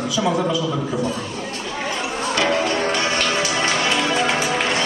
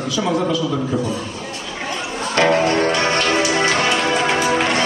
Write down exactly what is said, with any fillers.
Szymas, zapraszam do mikrofonu.